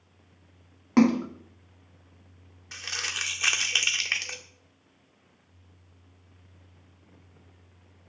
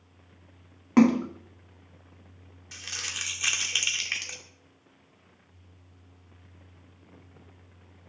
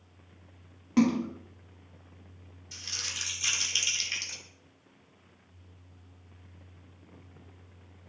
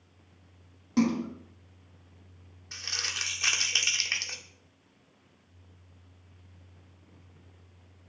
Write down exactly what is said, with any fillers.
(no speech)